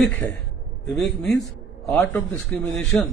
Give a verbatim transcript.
विवेक है। विवेक means art of discrimination.